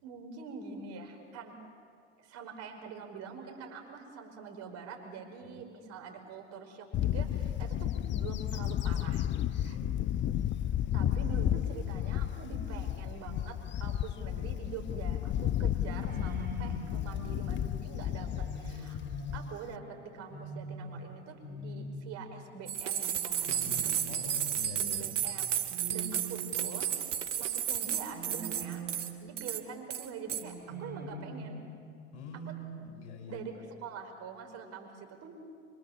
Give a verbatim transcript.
Mungkin gini ya, kan sama kayak yang tadi kamu bilang, mungkin kan aku masih sama-sama Jawa Barat, jadi misal ada culture shock juga, itu tuh belum terlalu parah. Tapi dulu tuh ceritanya aku lebih pengen banget kampus negeri di Jogja. Aku kejar sampai ke mandiri-mandiri nggak dapet. Aku dapet di kampus Jatinangor ini tuh di via S B M gitu. S B M. Dan aku tuh masuk media sebenarnya di pilihan kedua. Jadi kayak aku emang nggak pengen. Aku dari sekolahku masuk ke kampus itu tuh